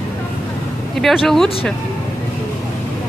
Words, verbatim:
Тебе уже лучше?